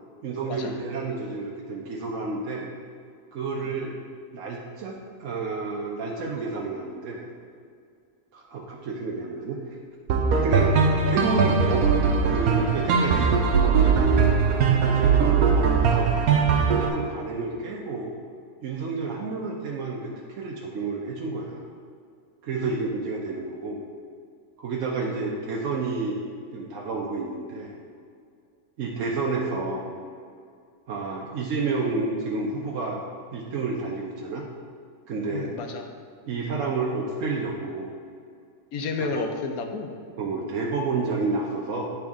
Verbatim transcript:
윤석열이 대량의 저질렀기 때문에 기소를 하는데 그거를 날짜 어, 날짜로 계산을 하는데 아, 갑자기 생각이 안 나네. 반응을 깨고 윤석열 한 명한테만 그 특혜를 적용을 해준 거야. 그래서 이게 문제가 되는 거고 거기다가 이제 대선이 지금 다가오고 있는데 이 대선에서 아, 이재명 지금 후보가 일 등을 달리고 있잖아. 근데 맞아. 이 사람을 없애려고 이재명을 없앤다고? 어, 대법원장이 나서서